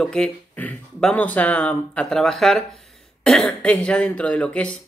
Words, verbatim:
Lo que vamos a, a trabajar es ya dentro de lo que es